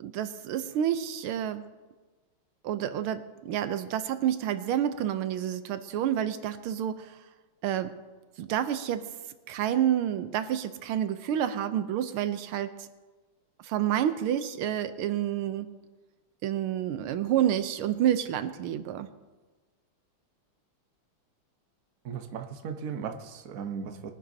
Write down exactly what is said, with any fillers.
Das ist nicht, äh oder oder ja, also das hat mich halt sehr mitgenommen in diese Situation, weil ich dachte so, äh, darf ich jetzt kein darf ich jetzt keine Gefühle haben, bloß weil ich halt vermeintlich, äh, in in im Honig und Milchland lebe. Und was macht es mit dir? Macht es, ähm was was